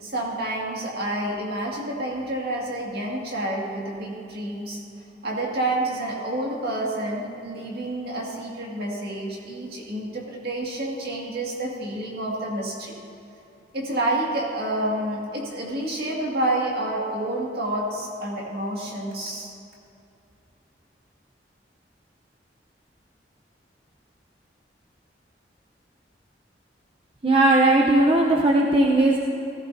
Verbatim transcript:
Sometimes I imagine the painter as a young child with big dreams, other times as an old person leaving a secret message. Each interpretation changes the feeling of the mystery. It's like um, it's reshaped by our own thoughts and emotions. Yeah, right. You know, the funny thing is,